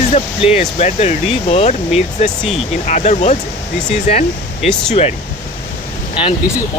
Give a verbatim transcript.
This is the place where the river meets the sea. In other words, this is an estuary. And this is